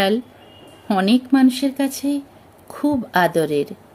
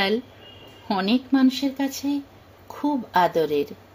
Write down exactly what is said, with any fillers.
অনেক মানুষের কাছে খুব আদরের।